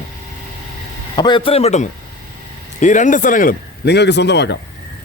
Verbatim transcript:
അപ്പോൾ എത്രയും പെട്ടെന്ന് ഈ രണ്ട് സ്ഥലങ്ങളും നിങ്ങൾക്ക് സ്വന്തമാക്കാം.